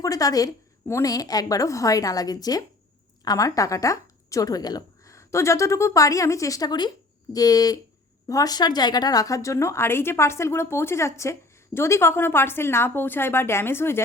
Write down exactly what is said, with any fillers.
করে তাদের মনে একবারও ভয় না লাগে যে আমার টাকাটা চোট হয়ে গেল। তো যতটুকু পারি আমি চেষ্টা করি যে ভরসার জায়গাটা রাখার জন্য। আর এই যে পার্সেলগুলো পৌঁছে যাচ্ছে, যদি কখনো পার্সেল না পৌঁছায় বা ড্যামেজ হয়ে যায়